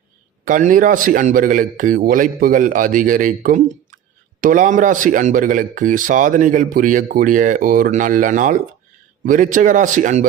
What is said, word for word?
கன்னிராசி அன்பர்களுக்கு உழைப்புகள் அதிகரிக்கும். துலாம் ராசி அன்பர்களுக்கு சாதனைகள் புரியக்கூடிய ஒரு நல்ல நாள். விருச்சிக ராசி அன்பர்